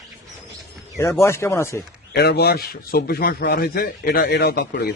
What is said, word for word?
এটার বয়স কেমন আছে? এটার বয়স চব্বিশ মাস পার হয়েছে। এটা এটাও দাঁত পড়ে গেছে।